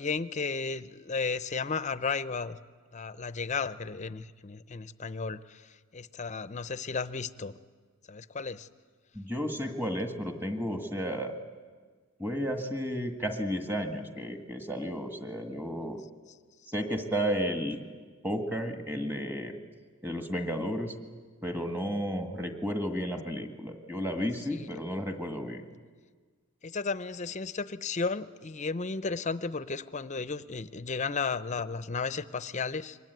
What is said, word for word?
Bien que eh, se llama Arrival, la, la llegada que en, en- en español. Esta, no sé si la has visto. ¿Sabes cuál es? Yo sé cuál es, pero tengo, o sea, fue hace casi diez años que, que salió, o sea, yo sé que está el Hawkeye, el de, el de los Vengadores, pero no recuerdo bien la película. Yo la vi, sí, Sí. pero no la recuerdo bien. Esta también es de ciencia ficción y es muy interesante porque es cuando ellos eh, llegan la- la- las naves espaciales